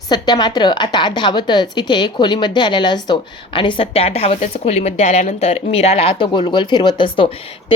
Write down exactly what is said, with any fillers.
सत्या मात्र आता धावतच इथे खोलीमध्ये आलेला असतो आणि सत्या धावतच खोलीमध्ये आल्यानंतर मीराला तो गोल गोल फिरवत असतो. ते